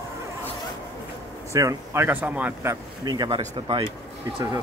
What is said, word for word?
Se on aika sama, että minkä väristä tai itse asiassa